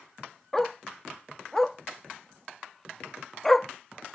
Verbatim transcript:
(no speech)